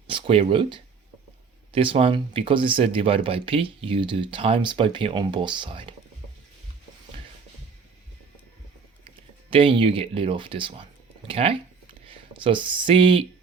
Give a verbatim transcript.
square root. This one, because it's a divided by p, you do times by p on both sides. Then you get rid of this one, okay? So c